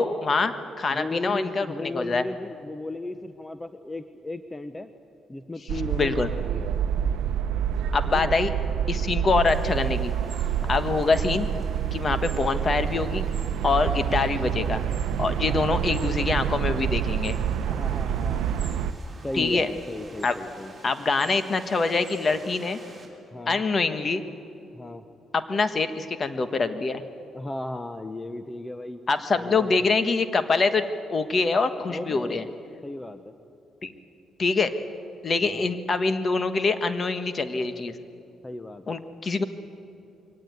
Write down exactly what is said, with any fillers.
वहाँ खाना पीना और इनका रुकने का हो जाता है। वो बोलेंगे सिर्फ हमारे पास एक एक टेंट है जिसमें तीन लोग। बिल्कुल। अब बात आई इस सीन को और अच्छा करने की। अब होगा सीन कि वहाँ पे बॉनफायर भी होगी और गिटार भी बजेगा और ये दोनों एक दूसरे की आंखों में भी देखेंगे। ठीक है। अब अब गाना इतना अच्छा बजा है कि लड़की ने अननोइंगली अपना सिर इसके कंधों पे रख दिया है। हाँ, ये भी ठीक है भाई। अब सब लोग देख रहे हैं कि ये कपल है तो ओके है और खुश भी हो रहे हैं। सही बात है। ठीक है, लेकिन इन, अब इन दोनों के लिए अननोइंगली चल रही है ये चीज। सही बात। उन किसी को